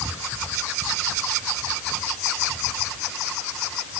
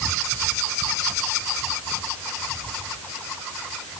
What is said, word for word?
(no speech)